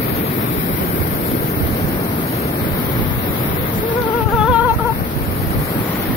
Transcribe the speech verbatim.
(no speech)